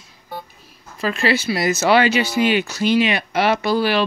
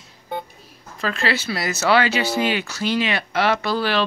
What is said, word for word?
for Christmas. All I just need to clean it up a little